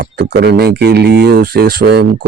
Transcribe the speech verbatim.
प्राप्त करने के लिए उसे स्वयं को